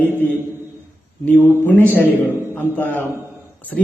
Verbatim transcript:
ರೀತಿ ನೀವು ಪುಣ್ಯಶಾಲಿಗಳು ಅಂತ ಶ್ರೀ